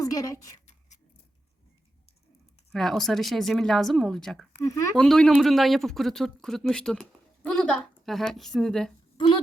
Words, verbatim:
gerek. Ha, o sarı şey zemin lazım mı olacak? Hı hı. Onu da oyun hamurundan yapıp kurutur, kurutmuştun. Bunu da. Aha, ikisini de. Bunu